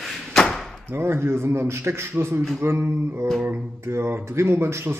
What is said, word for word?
Ja, hier sind dann Steckschlüssel drin, äh, der Drehmomentschlüssel